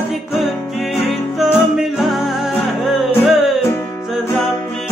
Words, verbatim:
कुछ तो मिला है सजा में